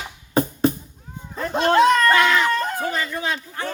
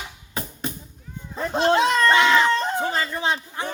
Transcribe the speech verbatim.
Suman, suman.